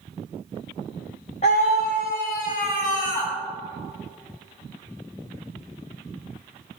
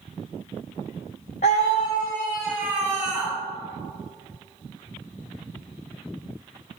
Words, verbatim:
(no speech)